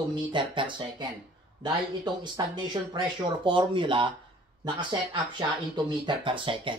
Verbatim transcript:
meter per second. Dahil itong stagnation pressure formula, nakaset up siya into meter per second.